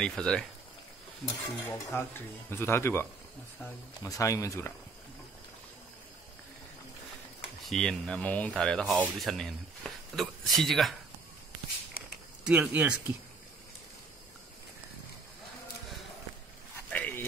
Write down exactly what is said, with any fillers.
ꯐꯖꯔꯦ ꯃꯆꯨ ꯊꯥꯛꯇ꯭ꯔꯤ ꯃꯆꯨ ꯊꯥꯛꯇ꯭ꯔꯤꯕ ꯃꯁꯥꯒꯤ ꯃꯆꯨꯔ ꯌꯦꯟꯅ ꯃꯑꯣꯡ ꯇꯥꯔꯦ ꯑꯗ ꯍꯥꯎꯕꯗꯤ ꯁꯟꯅ ꯍꯦꯟꯅ ꯑꯗꯨꯒ ꯁꯤꯁꯤꯒ twelve years ki